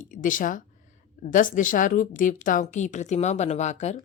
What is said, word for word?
दिशा दस दिशा रूप देवताओं की प्रतिमा बनवाकर